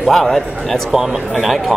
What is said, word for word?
Wow, that, that's quite an icon.